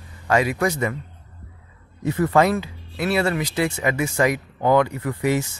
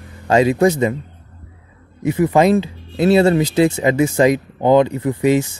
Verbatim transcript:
I request them, if you find any other mistakes at this site or if you face